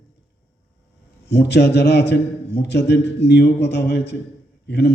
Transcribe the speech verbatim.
মোর্চা যারা আছেন মোর্চাদের নিয়েও কথা হয়েছে। এখানে